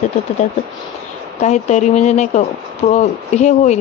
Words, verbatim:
काहीतरी म्हणजे नाही का प्रो हे होईल